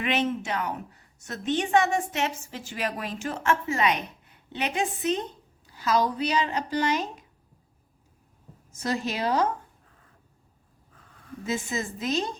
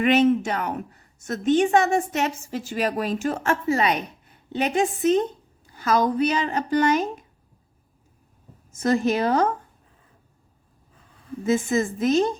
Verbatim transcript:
bring down. So these are the steps which we are going to apply. Let us see how we are applying. So here, this is the